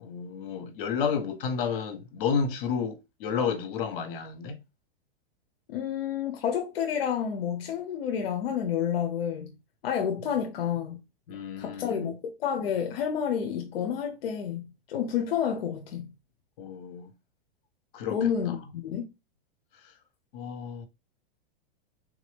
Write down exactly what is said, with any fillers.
어, 연락을 못 한다면 너는 주로 연락을 누구랑 많이 하는데? 음, 가족들이랑 뭐 친구들이랑 하는 연락을 아예 못하니까 갑자기 음, 뭐 급하게 할 말이 있거나 할 때 좀 불편할 것 같아. 어, 너는 그렇겠다. 왜? 어,